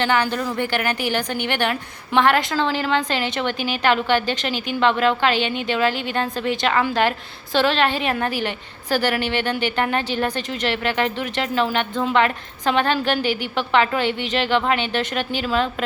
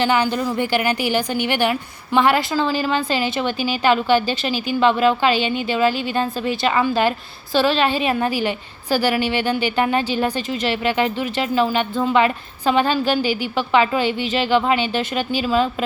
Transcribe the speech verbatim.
जन आंदोलन उभे करण्यात येईल असं निवेदन महाराष्ट्र नवनिर्माण सेनेच्या वतीने तालुका अध्यक्ष नितीन बाबूराव काळे यांनी देवळाली विधानसभेच्या आमदार सरोज आहेर यांना दिलंय। सदर निवेदन देताना जिल्हा सचिव जयप्रकाश दुर्जट, नवनाथ झोंबाड, समाधान गंदे, दीपक पाटोळे, विजय गव्हाणे, दशरथ निर्मळ